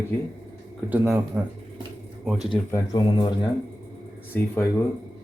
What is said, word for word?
കിട്ടുന്ന O T T platform എന്ന് പറഞ്ഞാൽ സി ഫൈവ്